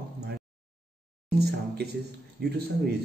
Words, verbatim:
Martin some cases due to some reason.